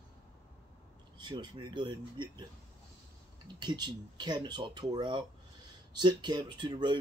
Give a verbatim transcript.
She wants me to go ahead and get the kitchen cabinets all tore out. Set the cabinets to the road.